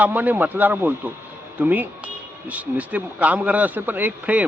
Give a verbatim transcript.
सामान्य मतदार बोलतो, तुम्ही नुसते काम करत असेल पण एक फ्रेम